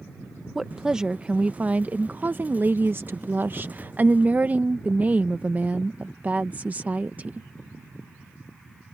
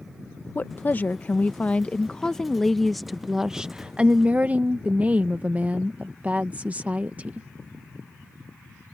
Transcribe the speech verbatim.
What pleasure can we find in causing ladies to blush and in meriting the name of a man of bad society?